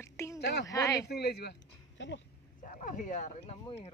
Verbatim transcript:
तीन दो है चलो चलो यार नमो